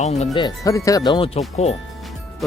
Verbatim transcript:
나온 건데 서리태가 너무 좋고 또